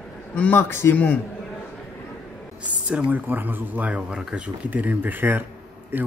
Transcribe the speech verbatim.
الماكسيموم. السلام عليكم ورحمة الله وبركاته، كي دايرين بخير؟